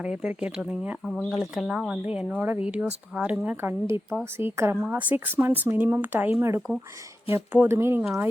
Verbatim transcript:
நிறைய பேர் கேட்டிருந்தீங்க. அவங்களுக்கெல்லாம் வந்து என்னோடய வீடியோஸ் பாருங்கள். கண்டிப்பாக சீக்கிரமாக சிக்ஸ் மந்த்ஸ் மினிமம் டைம் எடுக்கும். எப்போதுமே நீங்கள் ஆயில்